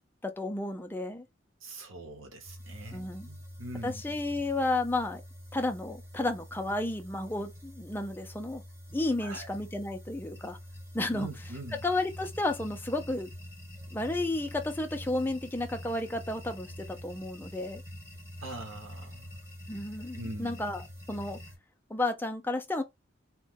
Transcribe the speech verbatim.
だと思うので。そうですね。うん。うん。私は、まあ、ただのただの可愛い孫なので、その、いい面しかはい。見てないというか、あの、うんうん。関わりとしてはそのすごく、悪い言い方すると表面的な関わり方を多分してたと思うので。ああ。うーん、なんうん。か、その、おばあちゃんからしても